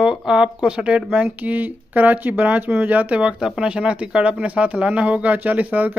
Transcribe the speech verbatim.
तो आपको state bank की कराची ब्रांच में जाते वक्त अपना शनाख्ती कार्ड अपने साथ लाना होगा। चालीस साल का